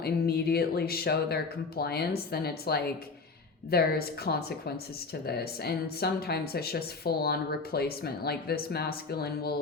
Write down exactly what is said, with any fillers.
immediately show their compliance, then it's like there's consequences to this. And sometimes it's just full on replacement. Like this masculine will